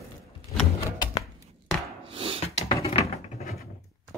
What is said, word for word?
(no speech)